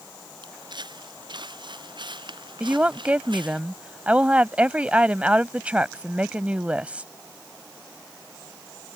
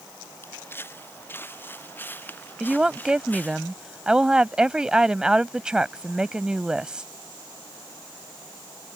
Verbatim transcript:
If you won't give me them, I will have every item out of the trucks and make a new list.